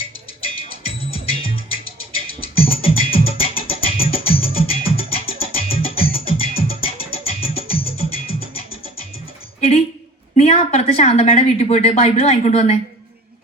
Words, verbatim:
എടി, നീ ആ അപ്പുറത്തെ ശാന്തമ്മയുടെ വീട്ടിൽ പോയിട്ട് ബൈബിൾ വാങ്ങിക്കൊണ്ട് വന്നേ.